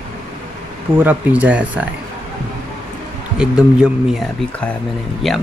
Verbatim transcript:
पूरा पिज़्ज़ा ऐसा है, एकदम यम्मी है। अभी खाया मैंने, यम